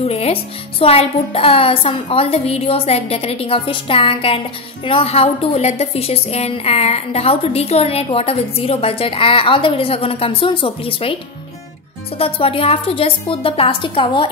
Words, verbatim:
few days. So I'll put uh, some all the videos like decorating a fish tank, and you know how to let the fishes in, and how to dechlorinate water with zero budget. Uh, all the videos are gonna come soon, so please wait. So that's what you have to just put the plastic cover